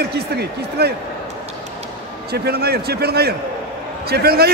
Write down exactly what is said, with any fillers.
Kistingi, kistingi. Cepelin ayır, cepelin ayır. Cepelin ayır.